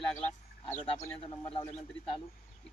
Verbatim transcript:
लागला. आज आता आपण यांचा नंबर लावल्यानंतर चालू